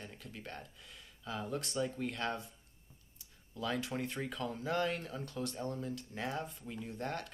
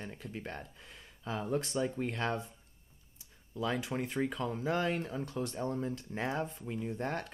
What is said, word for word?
and it could be bad. Uh, looks like we have line twenty-three, column nine, unclosed element nav. We knew that